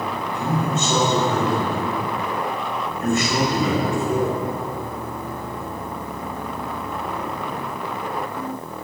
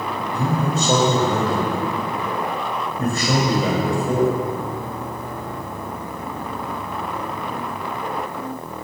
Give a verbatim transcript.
You saw what I did. You've shown me that before.